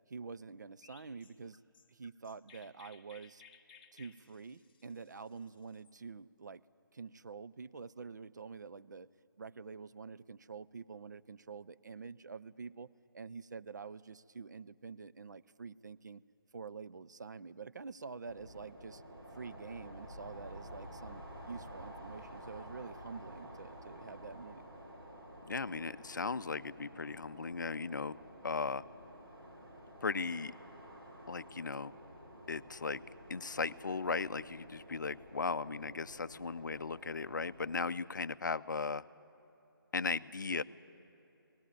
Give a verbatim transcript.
he wasn't going to sign me because he thought that I was too free and that albums wanted to like control people. That's literally what he told me, that like the record labels wanted to control people and wanted to control the image of the people. And he said that I was just too independent and like free thinking for a label to sign me. But I kind of saw that as like just free game and saw that as like some useful information. So it was really humbling to, to have that meeting. Yeah, I mean, it sounds like it'd be pretty humbling, uh, you know, uh, pretty like, you know, it's like insightful, right? Like you could just be like, wow, I mean, I guess that's one way to look at it, right? But now you kind of have uh, an idea